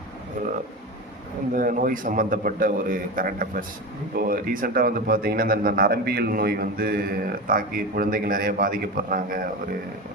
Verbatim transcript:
இந்த நோய் சம்மந்தப்பட்ட ஒரு கரண்ட் அஃபேர்ஸ். இப்போது ரீசெண்டாக வந்து பார்த்திங்கன்னா இந்த நரம்பியல் நோய் வந்து தாக்கி குழந்தைகள் நிறைய பாதிக்கப்படுறாங்க. ஒரு